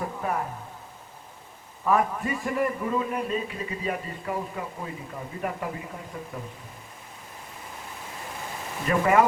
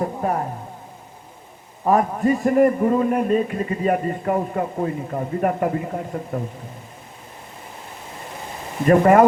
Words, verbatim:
और जिसने गुरु ने लेख लिख दिया जिसका उसका कोई नहीं काट, विधाता भी नहीं काट सकता उसको। जब कहा